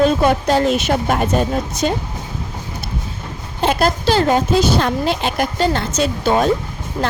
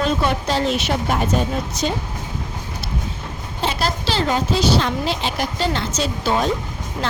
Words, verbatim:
ঢোল করতাল এইসব বাজানো হচ্ছে। এক একটা রথের সামনে এক একটা নাচের দল